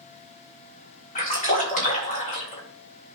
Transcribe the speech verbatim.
(no speech)